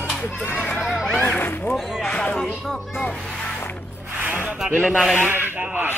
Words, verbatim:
Pilih nala ini.